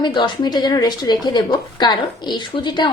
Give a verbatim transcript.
আমি দশ মিনিটের জন্য রেস্টে রেখে দেবো, কারণ এই সুজিটা